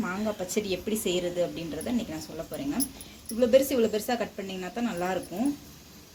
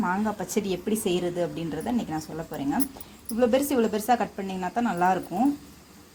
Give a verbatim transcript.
மாங்காய் பச்சடி எப்படி செய்கிறது அப்படின்றத இன்றைக்கி நான் சொல்ல போகிறேங்க. இவ்வளோ பெருசு இவ்வளோ பெருசாக கட் பண்ணிங்கன்னா தான் நல்லாயிருக்கும்.